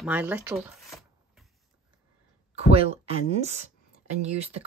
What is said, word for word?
my little quill ends and use the